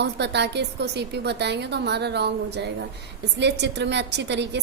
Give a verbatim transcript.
बता के इसको सीपीयू बताएंगे तो हमारा रॉन्ग हो जाएगा, इसलिए चित्र में अच्छी तरीके